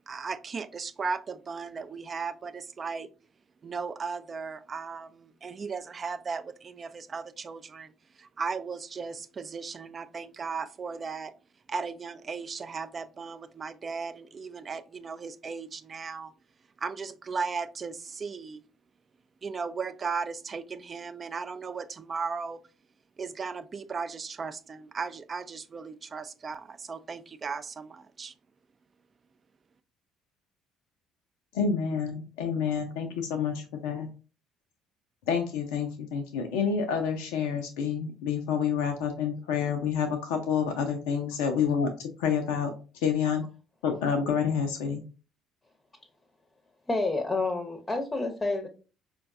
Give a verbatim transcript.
I can't describe the bun that we have, but it's like no other. Um, and he doesn't have that with any of his other children. I was just positioned, and I thank God for that at a young age to have that bond with my dad. And even at, you know, his age now, I'm just glad to see, you know, where God has taken him. And I don't know what tomorrow is going to be, but I just trust him. I just, I just really trust God. So thank you guys so much. Amen. Amen. Thank you so much for that. Thank you, thank you, thank you. Any other shares be, before we wrap up in prayer? We have a couple of other things that we want to pray about. Javion, um, go right ahead, sweetie. Hey, um, I just want to say that